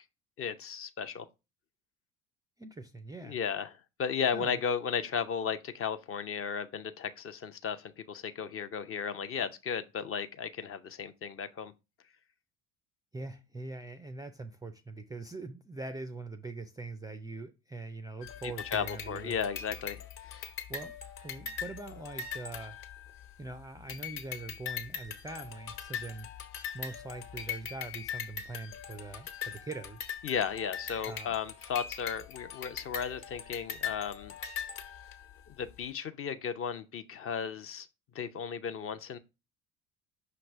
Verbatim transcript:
It's special. Interesting, yeah. Yeah, but yeah, when I Oh, go when I travel, like, to California or I've been to Texas and stuff and people say, "Go here, go here," I'm like, "Yeah, it's good," but, like, I can have the same thing back home. yeah, yeah, yeah, and and that's unfortunate because that is one of the biggest things that you, uh, you know, look People forward to travel whenever for you're. Yeah, exactly. Well, w what about, like, uh, you know, I I know you guys are going as a family, so then most likely there's gotta be something planned for the for the kiddos. Yeah, yeah, so, Uh, um, thoughts are we're we're so we're either thinking, um, the beach would be a good one because they've only been once in